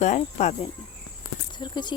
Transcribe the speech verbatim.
উপকার পাবেন।